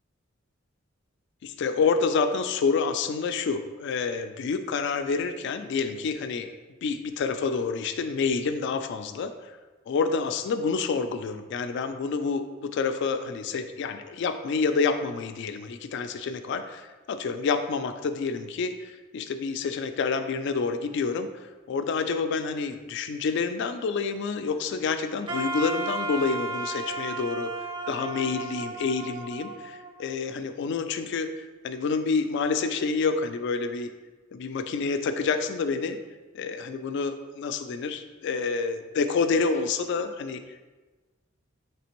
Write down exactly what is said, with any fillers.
İşte orada zaten soru aslında şu: Eee, büyük karar verirken diyelim ki, hani, bir bir tarafa doğru, işte, meyilim daha fazla. Orada aslında bunu sorguluyorum. Yani, ben bunu bu bu tarafa, hani, seç yani, yapmayı ya da yapmamayı diyelim. Hani, iki tane seçenek var. Atıyorum, yapmamakta diyelim ki, işte, bir seçeneklerden birine doğru gidiyorum. Orada acaba ben, hani, düşüncelerimden dolayı mı yoksa gerçekten duygularımdan dolayı mı bunu seçmeye doğru daha meyilliyim, eğilimliyim? Eee, hani, onu çünkü, hani, bunun bir maalesef şeyi yok, hani, böyle bir bir makineye takacaksın da beni, eee, hani, bunu nasıl denir, eee, dekoderi olsa da, hani,